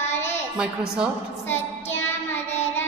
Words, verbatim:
Microsoft, Satya Madera.